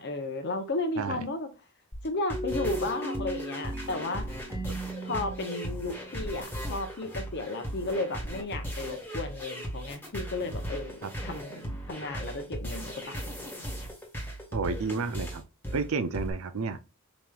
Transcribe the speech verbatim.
เออ เราก็เลยใมีความชว่าแบบ ฉันอยากไปอยู่บ้าง อะไรอย่างเงี้ย แต่ว่าพอเป็นยุคพี่อะ พ่อพี่เกษียณแล้ว พี่ก็เลยแบบไม่อยากไปรบกวนเงินเขาไง พี่ก็เลยแบบ เออ ครับ ทำ ทำงานแล้วก็เก็บเงิน แล้วก็ไป โอ้โฮ ดีมากเลยครับ เฮ้ย เก่งจังเลยครับเนี่ย